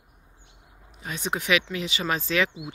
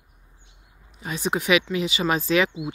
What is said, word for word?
Also gefällt mir jetzt schon mal sehr gut.